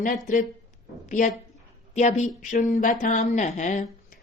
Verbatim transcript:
न तृप्यत्यभिशृण्वतां नः